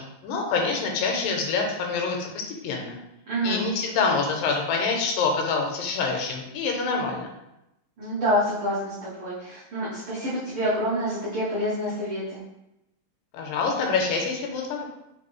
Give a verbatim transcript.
Но, конечно, чаще взгляд формируется постепенно. И Мгм. не всегда можно сразу понять, что оказалось решающим. И это нормально. М, Да, согласна с тобой. Ну, спасибо тебе огромное за такие полезные советы. Пожалуйста, обращайся, если будут вопросы.